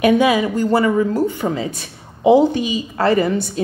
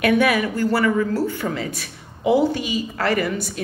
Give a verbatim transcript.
And then we want to remove from it all the items in